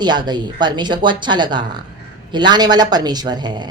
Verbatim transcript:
आ गई। परमेश्वर को अच्छा लगा, हिलाने वाला परमेश्वर है।